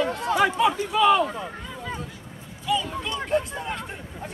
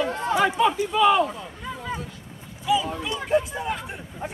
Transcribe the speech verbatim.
Hij pakt die bal! Kom, kom, kijk eens daarachter!